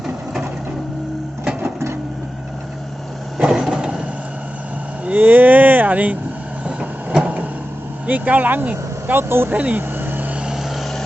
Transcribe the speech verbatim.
เอ๊ะอันนี้นี่เกาหลังนี่เกาตูดให้นี่